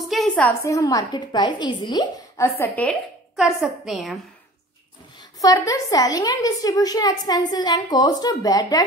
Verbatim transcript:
उसके हिसाब से हम मार्केट प्राइस इजीली असरटेन कर सकते हैं। Further selling and distribution expenses and cost of bad debt